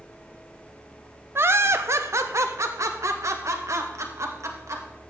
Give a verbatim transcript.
(no speech)